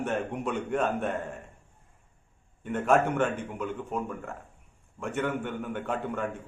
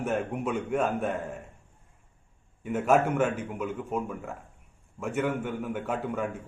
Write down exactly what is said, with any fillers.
அந்த கும்பலுக்கு அந்த இந்த காட்டுமிராண்டி கும்பலுக்கு ஃபோன் பண்ணுறேன். பஜ்ரங் தள்னு அந்த காட்டுமிராண்டி